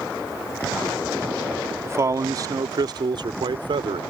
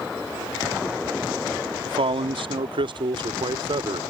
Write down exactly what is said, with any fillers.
Fallen snow crystals with white feather.